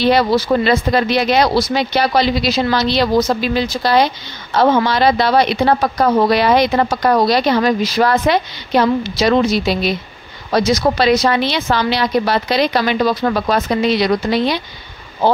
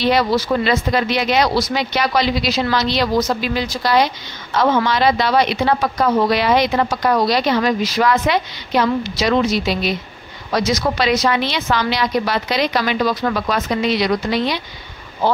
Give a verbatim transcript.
है वो उसको निरस्त कर दिया गया है, उसमें क्या क्वालिफिकेशन मांगी है वो सब भी मिल चुका है। अब हमारा दावा इतना पक्का हो गया है इतना पक्का हो गया कि हमें विश्वास है कि हम ज़रूर जीतेंगे। और जिसको परेशानी है सामने आके बात करे, कमेंट बॉक्स में बकवास करने की ज़रूरत नहीं है।